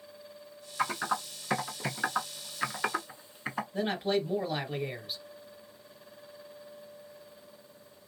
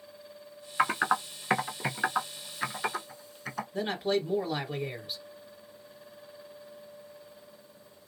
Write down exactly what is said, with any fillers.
Then I played more lively airs.